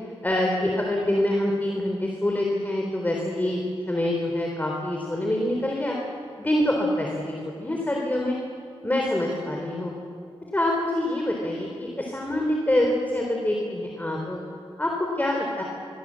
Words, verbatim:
अ, कि अगर दिन में हम तीन घंटे सो लेते हैं, तो वैसे ही समय जो है काफ़ी सोने में ही निकल गया। दिन तो अब वैसे भी छोटे हैं सर्दियों में, मैं समझ पा रही हूँ। अच्छा, आप मुझे ये बताइए कि सामान्य त रूप से अगर देखती हैं आप, आपको क्या लगता है